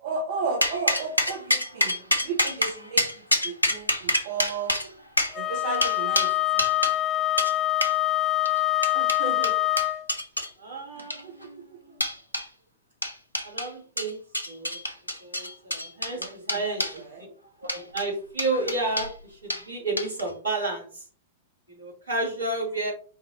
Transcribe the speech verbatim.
all all of all of all what do you think? Do you think they should make it a thing in all, especially in night? um, I don't think so because uh, hence desire it should be. I feel yeah, it should be a mix of balance. You know, casual wear